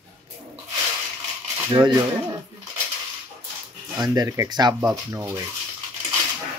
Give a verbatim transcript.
જોજો અંદર કઈક સાપ બાપ ન હોય.